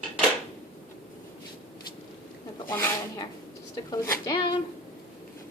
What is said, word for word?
I'm gonna put one more in here just to close it down.